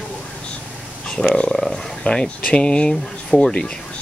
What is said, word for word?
So uh, nineteen forty.